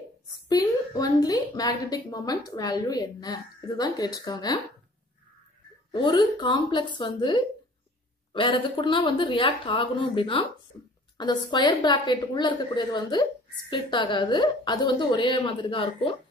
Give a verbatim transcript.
Spin only magnetic moment value என்ன இதுதான் கேட்டிருக்காங்க. ஒரு காம்ப்ளெக்ஸ் வந்து வேற எது கூடனா வந்து ரியாக்ட் ஆகணும் அப்படின்னா அந்த ஸ்கொயர் பிராக்கெட்டுக்குள்ள இருக்கக்கூடியது வந்து ஸ்பிளிட் ஆகாது, அது வந்து ஒரே மாதிரி தான் இருக்கும்.